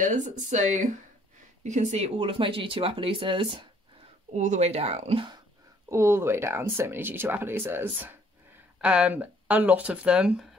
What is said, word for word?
So you can see all of my G two Appaloosas all the way down, all the way down, so many G two Appaloosas. Um, a lot of them